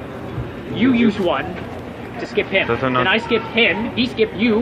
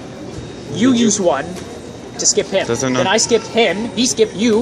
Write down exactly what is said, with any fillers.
You use one to skip him. Then I skipped him, he skipped you.